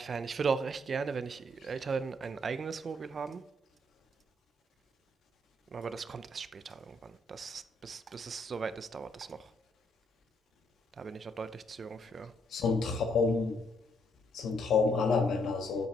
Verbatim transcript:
Fan. Ich würde auch recht gerne, wenn ich älter bin, ein eigenes Wohnmobil haben. Aber das kommt erst später irgendwann. Das, bis, bis es soweit ist, dauert das noch. Da bin ich noch deutlich zu jung für. So ein Traum, so ein Traum aller Männer, so.